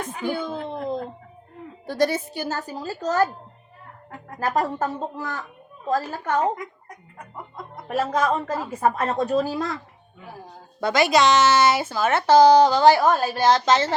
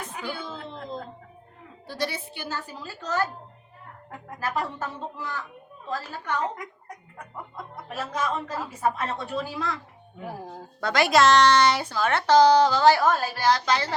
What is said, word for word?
rescue. To the rescue na si mong likod. Napasong tambok nga kuan nila kao. Palanggaon ka ni kisab-an ako Johnny ma. Bye bye guys. Maura to. Bye bye all. Live pa